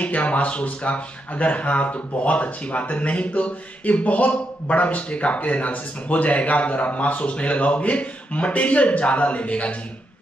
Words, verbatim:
क्या मास सोर्स का? अगर हाँ तो बहुत अच्छी बात है, नहीं तो ये बहुत बड़ा मिस्टेक आपके एनालिसिस में हो जाएगा अगर आप मास सोर्स नहीं लगाओगे, मटेरियल ज्यादा ले लेगा जी।